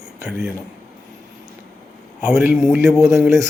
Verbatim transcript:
കഴിയണം. അവരിൽ മൂല്യബോധങ്ങളെ